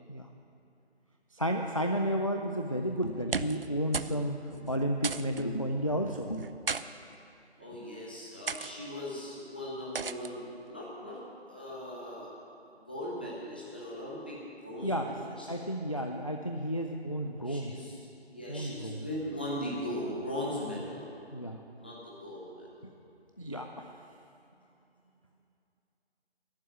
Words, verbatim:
Yeah. Saina, Saina Nehwal is a very good player. He won some Olympic medal for India also. Oh yes, uh, she was one of the not not uh, gold medalist, but Olympic bronze Yeah, I medalist. think yeah, I think he has won bronze. She's yeah, Won she's bronze. win won the gold bronze medal, Yeah. not the gold medal. Yeah.